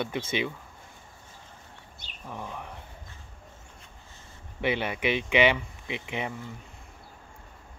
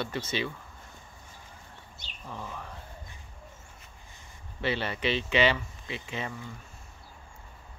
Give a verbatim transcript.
chút xíu. Ờ. Đây là cây cam, cây cam